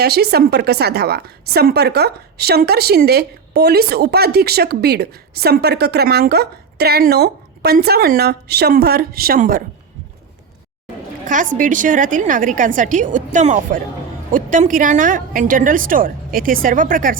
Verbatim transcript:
याशी संपर्क साधावा. संपर्क शंकर शिंदे, पोलीस उपाधीक्षक बीड. संपर्क क्रमांक त्र्याण्णव पंचावन्न शंभर शंभर. खास बीड शहरातील नागरिकांसाठी उत्तम ऑफर. उत्तम किराणा अँड जनरल स्टोअर. येथे सर्व प्रकारचे